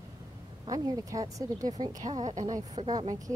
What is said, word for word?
I'm here to cat sit a different cat, and I forgot my key.